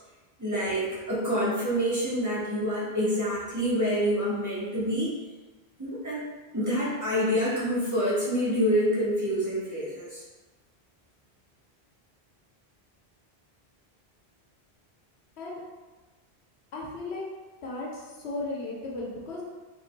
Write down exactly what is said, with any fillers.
like a confirmation that you are exactly where you are meant to be. You know, and that idea comforts me during confusing phases. And I feel like that's so relatable because